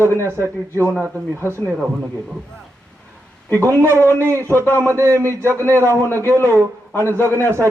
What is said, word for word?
जगण्यासाठी जीवनात मी हसणे राहून गेलो, की गुंग होणी स्वतःमध्ये मी जगणे राहून गेलो आणि जगण्यासाठी